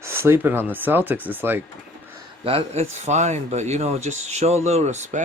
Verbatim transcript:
sleeping on the Celtics. It's like, that it's fine, but, you know, just show a little respect.